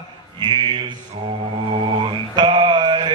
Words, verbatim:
Yesu